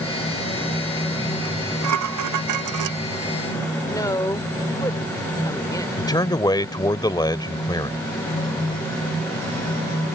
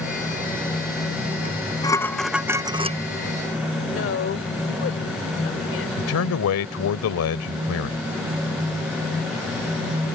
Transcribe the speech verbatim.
No. He turned away toward the ledge and clearing.